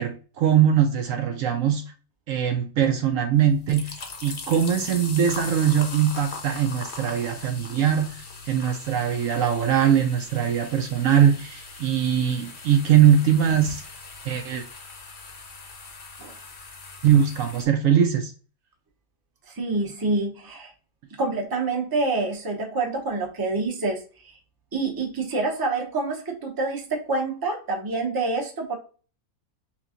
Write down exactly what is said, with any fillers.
cómo nos desarrollamos eh, personalmente y cómo ese desarrollo impacta en nuestra vida familiar, en nuestra vida laboral, en nuestra vida personal y, y que en últimas eh, y buscamos ser felices. Sí, sí, completamente estoy de acuerdo con lo que dices y, y quisiera saber cómo es que tú te diste cuenta también de esto, porque